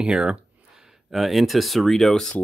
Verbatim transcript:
here uh, into Cerritos